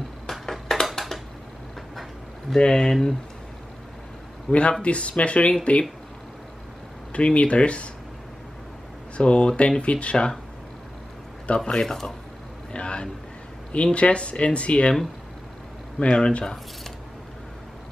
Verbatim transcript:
Then we have this measuring tape, three meters. So ten feet siya. Ito, pakita ko. Ayan. Inches and cm, meron siya.